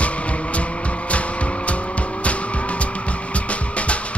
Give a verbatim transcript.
(no speech)